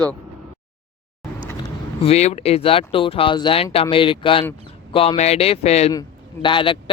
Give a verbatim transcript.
Weaved is a two thousand American comedy film directed